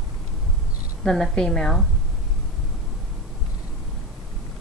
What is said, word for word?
than the female.